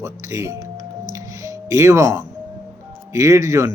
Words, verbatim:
পত্রে এবং এর জন্য